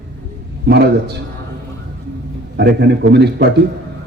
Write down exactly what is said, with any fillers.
মারা যাচ্ছে। আর এখানে কমিউনিস্ট পার্টি